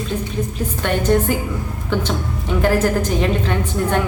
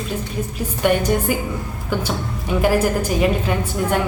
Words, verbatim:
Please please please దయచేసి కొంచెం encourage అయితే చేయండి ఫ్రెండ్స్. నిజంగా